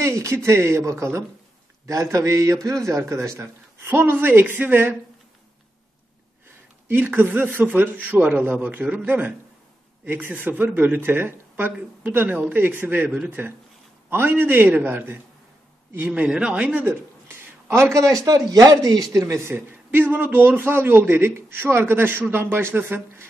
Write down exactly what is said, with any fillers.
iki t'ye bakalım. Delta V'yi yapıyoruz ya arkadaşlar. Son hızı eksi V. İlk hızı sıfır. Şu aralığa bakıyorum değil mi? Eksi sıfır bölü T. Bak bu da ne oldu? Eksi V bölü T. Aynı değeri verdi. İvmeleri aynıdır. Arkadaşlar yer değiştirmesi. Biz bunu doğrusal yol dedik. Şu arkadaş şuradan başlasın.